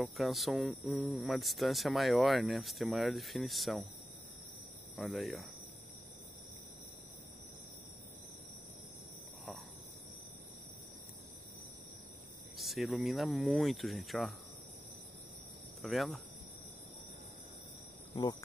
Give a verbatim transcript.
alcançam um, um, uma distância maior, né? Você tem maior definição. Olha aí, ó. Ó. Você ilumina muito, gente, ó. Tá vendo? Local